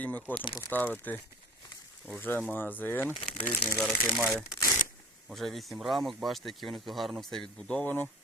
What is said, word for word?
І ми хочемо поставити вже магазин. Дивіться, він зараз має вже вісім рамок. Бачите, які вони тут гарно все відбудовано.